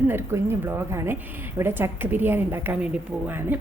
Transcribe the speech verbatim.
ഇന്നൊരു കുഞ്ഞു ബ്ലോഗാണ്. ഇവിടെ ചക്ക ബിരിയാണി ഉണ്ടാക്കാൻ വേണ്ടി പോവുകയാണ്.